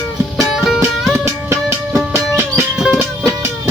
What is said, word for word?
(no speech)